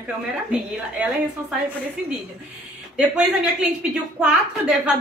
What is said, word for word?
A câmera minha, ela é responsável por esse vídeo. Depois a minha cliente pediu quatro devadores.